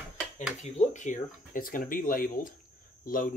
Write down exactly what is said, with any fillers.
And if you look here, it's going to be labeled load